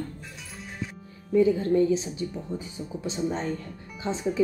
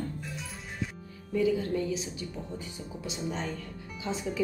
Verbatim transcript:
मेरे घर में ये सब्ज़ी बहुत ही सबको पसंद आई है, खास करके